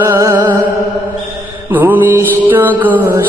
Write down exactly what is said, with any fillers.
ভূমিষ্ঠ